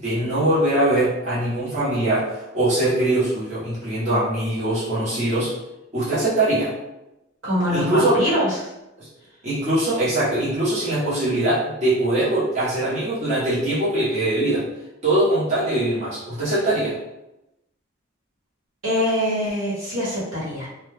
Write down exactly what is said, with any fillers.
de no volver a ver a ningún familiar o ser querido suyo, incluyendo amigos, conocidos, ¿usted aceptaría? Como a los Incluso, vampiros. incluso, exacto, incluso sin la posibilidad de poder vol- hacer amigos durante el tiempo que le quede de vida. Todo con tal de vivir más. ¿Usted aceptaría? Eh, sí aceptaría.